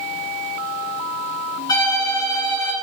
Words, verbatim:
(no speech)